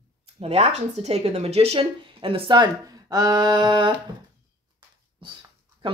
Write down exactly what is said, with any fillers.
Now the actions to take are the Magician and the Sun. Uh,